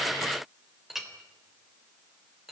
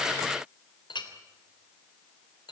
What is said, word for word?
(no speech)